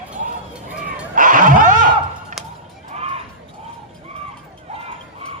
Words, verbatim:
Aha!